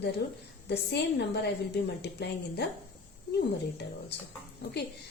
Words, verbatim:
the rule, the same number I will be multiplying in the numerator also. Okay,